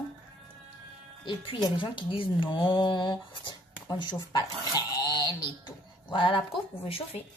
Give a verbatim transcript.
Et puis, il y a des gens qui disent non, on ne chauffe pas la crème et tout. Voilà la preuve, vous pouvez chauffer.